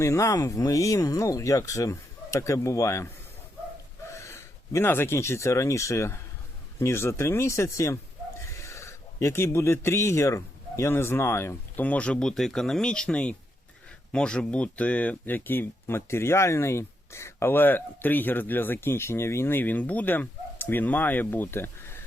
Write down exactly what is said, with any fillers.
І нам, ми їм, ну як же таке буває. Війна закінчиться раніше, ніж за три місяці. Який буде тригер, я не знаю. То може бути економічний, може бути який матеріальний. Але тригер для закінчення війни він буде, він має бути.